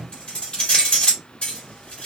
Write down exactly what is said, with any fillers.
(no speech)